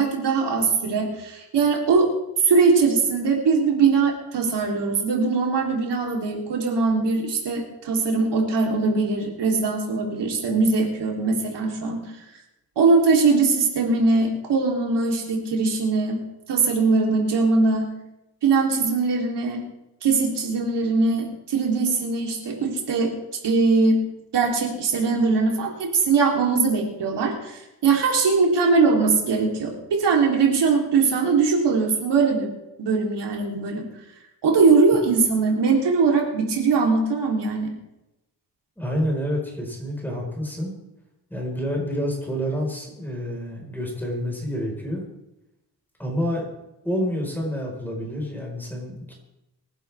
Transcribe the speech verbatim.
belki daha az süre. Yani o süre içerisinde biz bir bina tasarlıyoruz ve bu normal bir bina da değil. Kocaman bir işte tasarım, otel olabilir, rezidans olabilir, işte müze yapıyorum mesela şu an. Onun taşıyıcı sistemini, kolonunu, işte kirişini, tasarımlarını, camını, plan çizimlerini, kesit çizimlerini, üç D'sini, işte üç D e, gerçek işte renderlarını falan hepsini yapmamızı bekliyorlar. Ya her şeyin mükemmel olması gerekiyor. Bir tane bile bir şey unuttuysan da düşük alıyorsun. Böyle bir bölüm yani bu bölüm. O da yoruyor insanı. Mental olarak bitiriyor, anlatamam yani. Aynen, evet, kesinlikle haklısın. Yani biraz, biraz tolerans e, gösterilmesi gerekiyor. Ama olmuyorsa ne yapılabilir? Yani sen